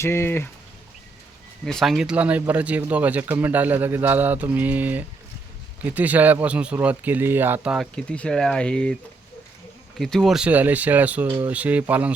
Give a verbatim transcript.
जे मी सांगितलं नाही, बरंच एक दोघांच्या कमेंट आल्या होत्या की दादा तुम्ही किती शेळ्यापासून सुरुवात केली, आता किती शेळ्या आहेत, किती वर्ष झाले शेळ्या सु शेळी पालन